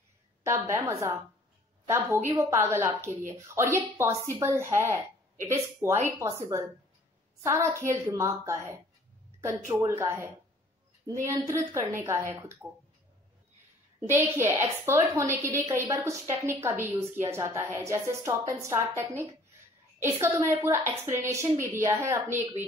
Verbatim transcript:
तब है मजा, तब होगी वो पागल आपके लिए। और ये पॉसिबल है, इट इज क्वाइट पॉसिबल। सारा खेल दिमाग का है, कंट्रोल का है, नियंत्रित करने का है खुद को। देखिए, एक्सपर्ट होने के लिए कई बार कुछ टेक्निक का भी यूज किया जाता है, जैसे स्टॉप एंड स्टार्ट टेक्निक। इसका तो मैंने पूरा एक्सप्लेनेशन भी दिया है अपनी एक वीडियो